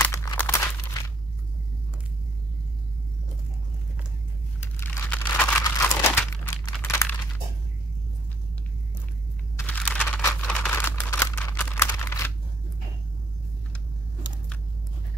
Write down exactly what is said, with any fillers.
(no speech)